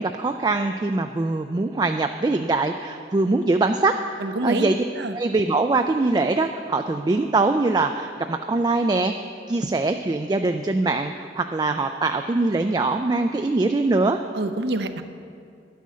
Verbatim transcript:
Gặp khó khăn khi mà vừa muốn hòa nhập với hiện đại, vừa muốn giữ bản sắc. Mình cũng Ờ, nghĩ vậy thì á. thay vì bỏ qua cái nghi lễ đó, họ thường biến tấu như là gặp mặt online nè, chia sẻ chuyện gia đình trên mạng, hoặc là họ tạo cái nghi lễ nhỏ mang cái ý nghĩa riêng nữa. Ừ, cũng nhiều hoạt động